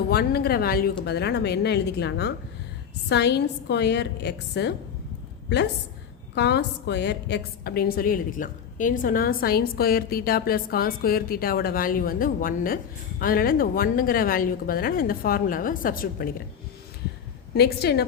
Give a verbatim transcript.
ஒன்னுங்கிற வேல்யூக்கு பதிலாக நம்ம என்ன எழுதிக்கலாம்னா sin square x plus cos square X அப்படின்னு சொல்லி எழுதிக்கலாம். ஏன்னு சொன்னால் sin square theta plus cos square தீட்டாவோட value வந்து ஒன்று. அதனால் இந்த ஒன்னுங்கிற வேல்யூக்கு பதிலாக நான் இந்த ஃபார்முலாவை சப்ஸ்டியூட் பண்ணிக்கிறேன். நெக்ஸ்ட் என்ன